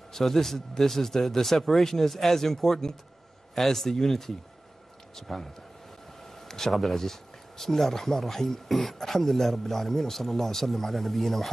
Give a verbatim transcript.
So this, this is the, the separation is as important as the unity. SubhanAllah. Shaykh Abdul Aziz. Bismillah ar-Rahman ar-Rahim. Alhamdulillah Rabbil Alameen. Wa sallallahu wa sallam ala nabiyyina Muhammad.